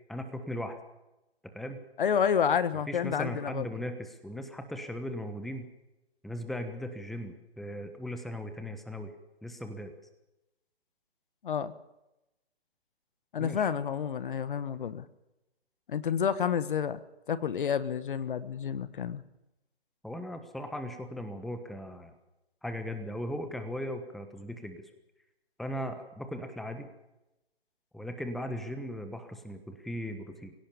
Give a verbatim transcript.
انا في ركن لوحدي، انت فاهم؟ ايوه ايوه عارف، ما هو مفيش الكلام ده مثلا عندنا حد برضه. منافس، والناس حتى الشباب اللي موجودين ناس بقى جديده في الجيم، في اولى ثانوي تانية ثانوي، لسه جداد. اه انا ماشي. فاهمك عموما، ايوه فاهم الموضوع ده. انت نظامك عامل ازاي بقى؟ تاكل ايه قبل الجيم بعد الجيم مكان؟ هو انا بصراحه مش واخد الموضوع كحاجه جد أوي، هو كهوايه وكتظبيط للجسم. فانا باكل اكل عادي، ولكن بعد الجيم بحرص ان يكون فيه بروتين.